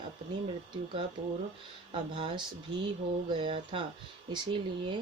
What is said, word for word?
अपनी मृत्यु का पूर्व आभास भी हो गया था। इसीलिए